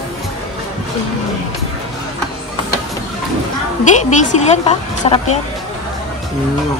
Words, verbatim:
Dek, diisi yan pa. Sarap yan. Mm.